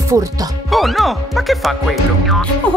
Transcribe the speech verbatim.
Furto. Oh no, ma che fa quello?